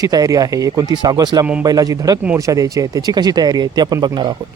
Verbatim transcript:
तयारी आहे, एकोणतीस ऑगस्टला मुंबईला जी धडक मोर्चा द्यायची आहे त्याची कशी तयारी आहे ते आपण बघणार आहोत.